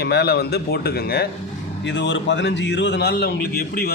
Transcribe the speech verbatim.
மேலே வந்து போட்டுக்கோங்க. இது ஒரு பதினஞ்சு இருபது நாளில் உங்களுக்கு எப்படி